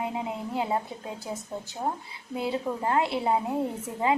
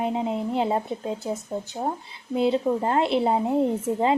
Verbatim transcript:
అయిన నెయ్యిని ఎలా ప్రిపేర్ చేసుకోవచ్చో మీరు కూడా ఇలానే ఈజీగా